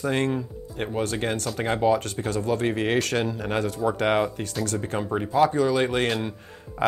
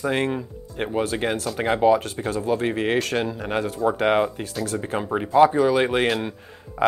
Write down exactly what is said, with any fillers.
thing. It was, again, something I bought just because of love aviation, and as it's worked out, these things have become pretty popular lately, and